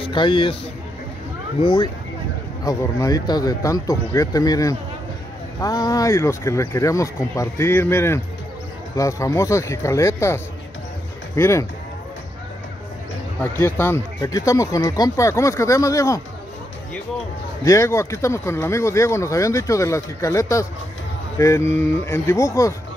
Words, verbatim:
Las calles muy adornaditas de tanto juguete, miren. Ah, y los que les queríamos compartir, miren, las famosas jicaletas. Miren, aquí están. Aquí estamos con el compa. ¿Cómo es que te llamas, Diego? Diego. Diego, aquí estamos con el amigo Diego. Nos habían dicho de las jicaletas en, en dibujos.